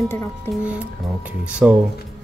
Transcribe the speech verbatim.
interrupting you. Okay, so